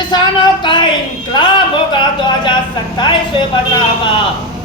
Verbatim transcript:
किसानों का इंकलाब होगा दो हजार सत्ताईस में बचा